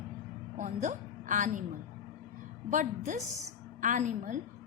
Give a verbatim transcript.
on the animal. But this animal